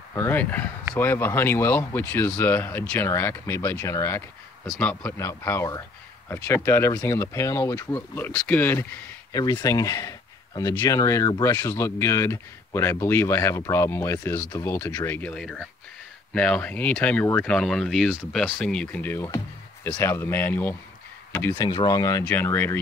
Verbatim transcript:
All right, so I have a Honeywell, which is a, a Generac, made by Generac, that's not putting out power. I've checked out everything on the panel, which looks good. Everything on the generator brushes look good. What I believe I have a problem with is the voltage regulator. Now, anytime you're working on one of these, the best thing you can do is have the manual. You do things wrong on a generator,